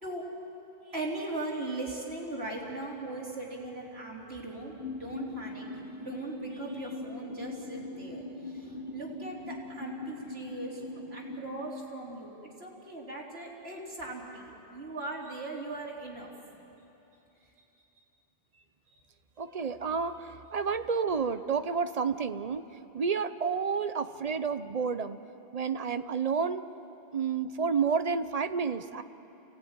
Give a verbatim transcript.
To anyone listening right now who is sitting in an empty room, don't panic. Don't pick up your phone, just sit there. Look at the empty chairs across from you. It's okay, that's it, it's empty. You are there, you are enough. Okay, uh, I want to talk about something. We are all afraid of boredom. When I am alone mm, for more than five minutes,